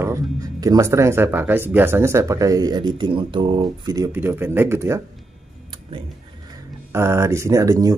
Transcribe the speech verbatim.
KineMaster yang saya pakai biasanya saya pakai editing untuk video-video pendek gitu ya. Nah, ini uh, di sini ada new